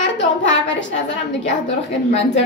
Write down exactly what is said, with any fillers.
دام پرورش نظرم نگهدار خیلی منطقی